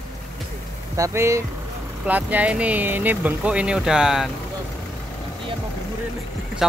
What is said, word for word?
Tapi platnya ini ini bengkok ini udah. Gantian mobil murin.